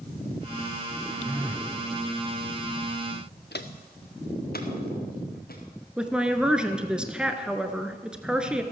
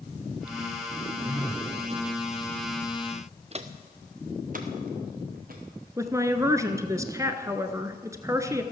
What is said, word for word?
With my aversion to this cat, however, it's partially